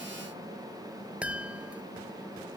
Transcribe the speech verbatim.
(no speech)